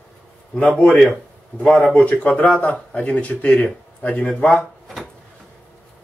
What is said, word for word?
В наборе два рабочих квадрата, один и четыре, один и два.